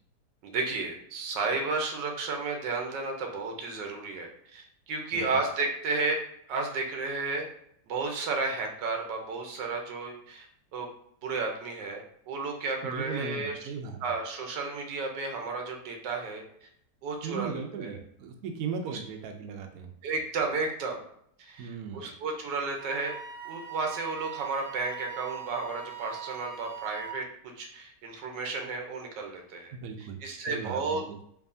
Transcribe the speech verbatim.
देखिए, साइबर सुरक्षा में ध्यान देना तो बहुत ही ज़रूरी है, क्योंकि हुँ, आज देखते हैं आज देख रहे हैं बहुत सारा हैकर व बहुत सारा जो अ, बुरे आदमी हैं, वो लोग क्या कर रहे हैं। बिल्कुल, सही बात है। अ, सोशल मीडिया पे हमारा जो डेटा है, वो चुरा हुँ, लेते हैं। बिल्कुल, उसकी कीमत उस डेटा की लगाते हैं। एकदम, एकदम। हुँ, उसको चुरा लेते हैं। उ वहाँ से वो लोग हमारा बैंक अकाउंट व हमारा जो पर्सनल व प्राइवेट कुछ इन्फॉर्मेशन है, वो निकाल लेते हैं। बिल्कुल, इससे सही बात है बहुत ये।